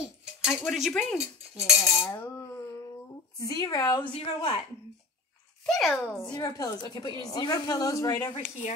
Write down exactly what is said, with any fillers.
I, what did you bring? Zero. Zero. Zero what? Pillows. Zero pillows. Okay, put your zero pillows right over here.